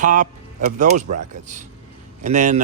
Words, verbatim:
top of those brackets. And then